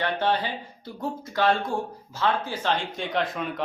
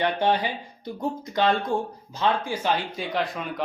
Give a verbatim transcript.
जाता है तो गुप्त काल को भारतीय साहित्य का स्वर्ण काल